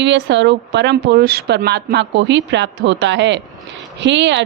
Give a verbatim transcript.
दिव्य स्वरूप परम पुरुष परमात्मा को ही प्राप्त होता है। हे